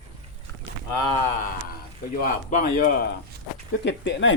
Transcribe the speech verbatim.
Ah, kau jawab bang ya. Keketek naik.